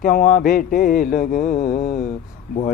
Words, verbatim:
केव्हा भेटेल ग.